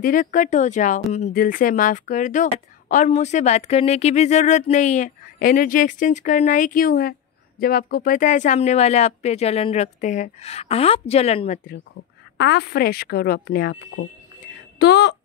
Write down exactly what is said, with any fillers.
धीरे कट हो जाओ, दिल से माफ़ कर दो और मुझसे बात करने की भी ज़रूरत नहीं है। एनर्जी एक्सचेंज करना ही क्यों है जब आपको पता है सामने वाले आप पे जलन रखते हैं। आप जलन मत रखो, आप फ्रेश करो अपने आप को। तो